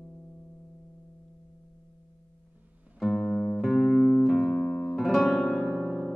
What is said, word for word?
(no speech)